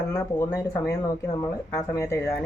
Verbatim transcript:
വന്ന് പോകുന്ന ഒരു സമയം നോക്കി നമ്മൾ ആ സമയത്ത് എഴുതാൻ